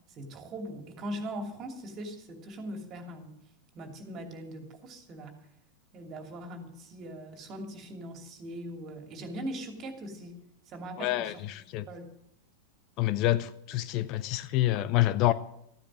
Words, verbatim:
C'est trop beau. Et quand je vais en France, tu sais, je sais toujours me faire un- ma petite Madeleine de Proust, là, et d'avoir un petit, euh, soit un petit financier, ou, euh, et j'aime bien les chouquettes aussi. Ça me rappelle quand je Ouais, les sortais de chouquettes. l'école. Non, mais déjà, tout, tout ce qui est pâtisserie, euh, moi j'adore.